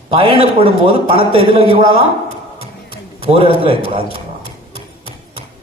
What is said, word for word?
பயணப்படும் போது பணத்தை எதில் வைக்கக்கூடாதான்? ஒரு இடத்துல வைக்கக்கூடாதுன்னு சொல்றாங்க.